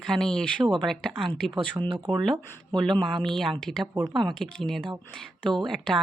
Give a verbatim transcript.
এখানে এসে ও আবার একটা আংটি পছন্দ করলো, বললো মা আমি এই আংটিটা পরবো, আমাকে কিনে দাও। তো একটা